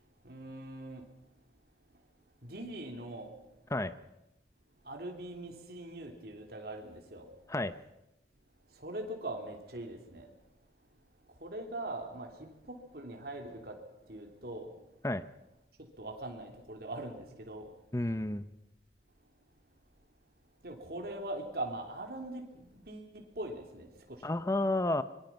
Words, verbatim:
うーん、リリーのはい。アルビミシンユーっていう歌があるんですよ。はい。それとかはめっちゃいいですね。これが、まあ、ヒップホップに入るかっていうと、はい。ちょっと分かんないところではあるんですけど、うーん。でもこれはいいか、まあ、アールアンドビー っぽいですね、少し。ああ、